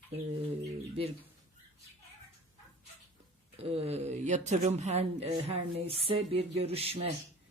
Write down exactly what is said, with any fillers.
e, bir e, yatırım her, her neyse bir görüşme